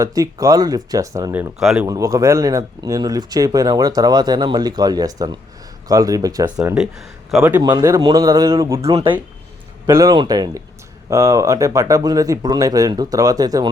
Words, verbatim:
ప్రతి call lift చేస్తాను నేను ఖాళీ ఉండి. ఒకవేళ నేను నేను లిఫ్ట్ చేయకపోయినా కూడా తర్వాత అయినా మళ్ళీ కాల్ చేస్తాను, కాల్ రీబ్యాక్ చేస్తానండి. కాబట్టి మన దగ్గర మూడు వందల అరవై రోజులు గుడ్లు ఉంటాయి, పిల్లలు ఉంటాయండి. అంటే పట్టాభుజులు అయితే ఇప్పుడు ఉన్నాయి ప్రజెంట్, తర్వాత అయితే